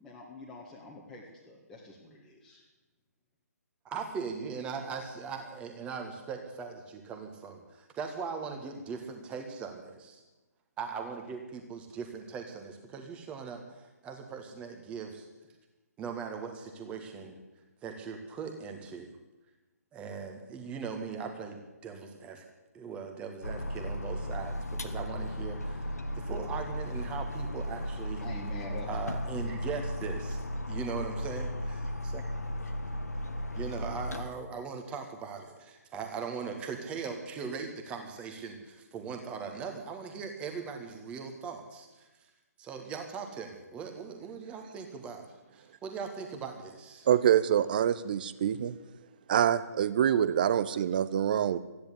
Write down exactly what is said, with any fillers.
man, I'm, you know what I'm saying? I'm gonna pay for stuff. That's just what it is. I feel you, and I, I, I and I respect the fact that you're coming from. That's why I want to get different takes on this. I, I want to get people's different takes on this because you're showing up as a person that gives, no matter what situation that you're put into. And you know me, I play devil's advocate, well, devil's advocate on both sides because I want to hear the full argument and how people actually uh, ingest this. You know what I'm saying? So, you know, I, I, I want to talk about it. I, I don't want to curtail, curate the conversation for one thought or another. I want to hear everybody's real thoughts. So y'all talk to me. What, what, what do y'all think about? What do y'all think about this? Okay, so honestly speaking, I agree with it. I don't see nothing wrong with it.